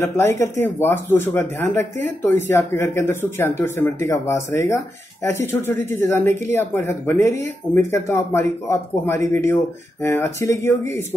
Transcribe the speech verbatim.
Apply करते हैं, वास्तु दोषों का ध्यान रखते हैं तो इससे आपके घर के अंदर सुख शांति और समृद्धि का वास रहेगा। ऐसी छोटी छोटी चीजें जानने के लिए आप हमारे साथ बने रहिए। उम्मीद करता हूँ आप हमारी आपको हमारी वीडियो अच्छी लगी होगी। इसको